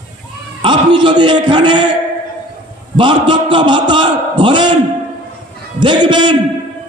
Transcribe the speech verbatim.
আপনি যদি এখানে বার্ধক্য ভাতা ধরেন দেখবেন